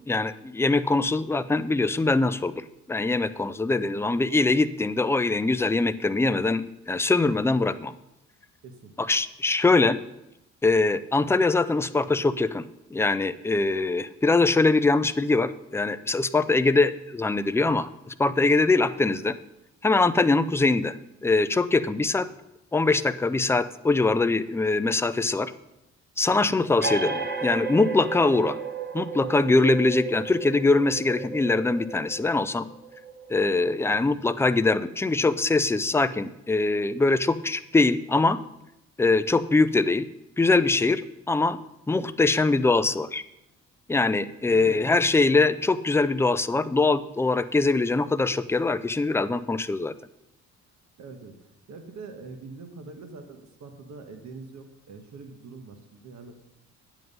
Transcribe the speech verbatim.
Yani yemek konusu zaten biliyorsun benden sorulur. Ben yemek konusu dediğim zaman bir ile gittiğimde o ilenin güzel yemeklerini yemeden, yani sömürmeden bırakmam. Bak ş- şöyle, e, Antalya zaten Isparta çok yakın. Yani e, biraz da şöyle bir yanlış bilgi var. Yani mesela Isparta Ege'de zannediliyor ama Isparta Ege'de değil, Akdeniz'de. Hemen Antalya'nın kuzeyinde. E, çok yakın. Bir saat on beş dakika, bir saat o civarda bir e, mesafesi var. Sana şunu tavsiye ederim. Yani mutlaka uğra. Mutlaka görülebilecek, yani Türkiye'de görülmesi gereken illerden bir tanesi. Ben olsam e, yani mutlaka giderdim. Çünkü çok sessiz, sakin, e, böyle çok küçük değil ama e, çok büyük de değil. Güzel bir şehir ama muhteşem bir doğası var. Yani e, her şeyle çok güzel bir doğası var. Doğal olarak gezebileceğin o kadar çok yer var ki şimdi birazdan konuşuruz zaten. Evet, evet. Ya bir de e, bildiğim kadarıyla zaten Isparta'da e, deniz yok. E, şöyle bir durum var şimdi. Yani